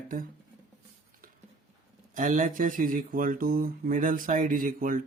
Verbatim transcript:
L H S is equal to middle side is equal